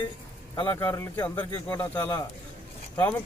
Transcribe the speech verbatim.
కళాకారులకి అందరికీ కూడా చాలా ప్రాముఖ్యత